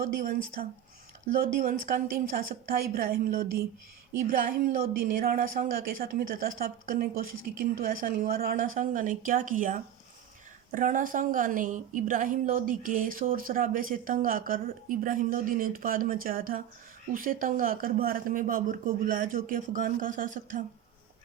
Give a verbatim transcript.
लोधी वंश था। लोधी वंश का अंतिम शासक था इब्राहिम लोधी। इब्राहिम लोधी ने राणा सांगा के साथ मित्रता स्थापित करने की कोशिश की, किंतु ऐसा नहीं हुआ। राणा सांगा ने क्या किया, राणा सांगा ने इब्राहिम लोधी के शोर शराबे से तंग आकर, इब्राहिम लोधी ने उत्पाद मचाया था, उसे तंग आकर भारत में बाबर को बुलाया, जो कि अफगान का शासक था।